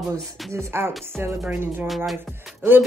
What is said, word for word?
was just out celebrating, enjoying life a little bit.